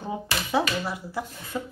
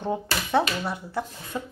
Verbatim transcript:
сұрап болса оларды да қосып